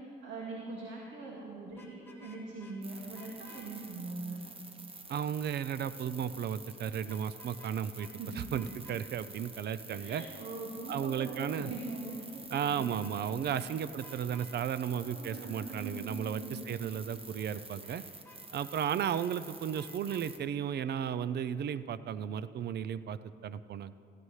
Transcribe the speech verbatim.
அ நீங்க கொஞ்சம் ஆக்டிவா இருக்கும்போது என்ன செய்வீங்க? உங்க நண்பர்கள் என்ன சொல்லுவாங்க? அவங்க என்னடா புது மாப்பிள்ளை வந்துட்டாரு ரெண்டு மாசமா காணாம போயிட்டு இப்ப தான் வந்திருக்காரு அப்படின்னு கலாய்ச்சாங்க. ஓ! புது மாப்பிள்ளையோட அவங்களுக்கான போயிருவீங்க. ஆமாமா. அவங்க அசிங்கப்படுத்துறது தானே சாதாரணமாவே பேச மாட்டானுங்க. நம்மள வச்சு செய்றதுல தான் குறியா இருப்பாங்க. அப்புறம் ஆனா அவங்களுக்கு கொஞ்சம் சூழ்நிலை தெரியும். ஏன்னா வந்து இதுலயும் பார்த்தாங்க, மருத்துவமனையிலயும் பார்த்துட்டு தானே போனாங்க.